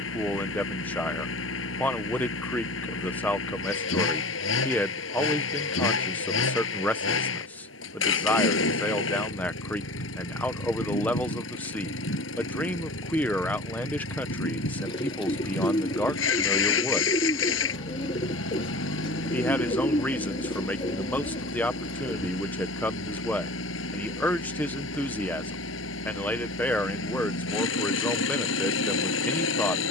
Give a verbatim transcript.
pool in Devonshire. Upon a wooded creek of the Salcombe estuary, he had always been conscious of a certain restlessness, a desire to sail down that creek and out over the levels of the sea, a dream of queer, outlandish countries and peoples beyond the dark, familiar wood. He had his own reasons for making the most of the opportunity which had come his way, and he urged his enthusiasm, and laid it bare in words more for his own benefit than with any thought